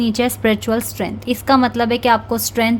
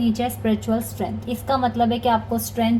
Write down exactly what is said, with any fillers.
नीचे spiritual strength. इसका मतलब है कि आपको स्ट्रेंथ